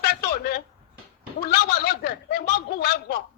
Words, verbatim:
Tẹ́tò ni. Bùláwà ló jẹ, èmọ́gùn ẹ̀gbọ̀n.